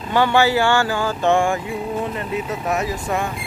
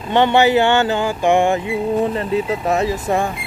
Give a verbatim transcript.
Mamaya na tayo, nandito tayo sa